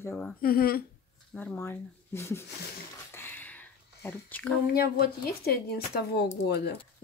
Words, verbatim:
взяла. Угу. Нормально. Ручка. Ну, у меня вот есть один с того года.